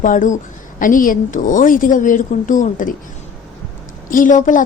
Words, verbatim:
కాపాడు అని ఎంతో ఇదిగా వేడుకుంటూ ఉంటుంది. ఈ లోపల